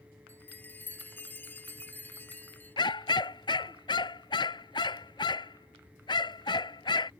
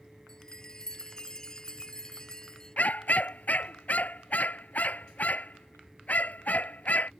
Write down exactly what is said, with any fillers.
(no speech)